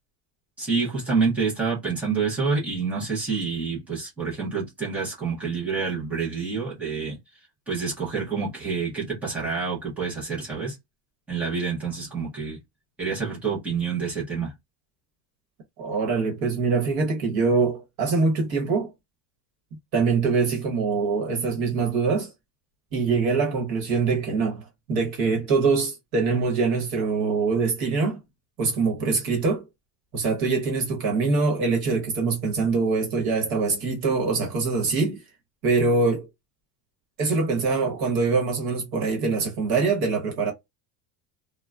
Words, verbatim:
Sí, justamente estaba pensando eso y no sé si, pues, por ejemplo, tú tengas como que libre albedrío de, pues, de escoger como que qué te pasará o qué puedes hacer, ¿sabes? En la vida, entonces como que quería saber tu opinión de ese tema. Órale, pues mira, fíjate que yo hace mucho tiempo también tuve así como estas mismas dudas y llegué a la conclusión de que no, de que todos tenemos ya nuestro destino, pues como prescrito. O sea, tú ya tienes tu camino, el hecho de que estemos pensando esto ya estaba escrito, o sea, cosas así, pero eso lo pensaba cuando iba más o menos por ahí de la secundaria, de la preparatoria.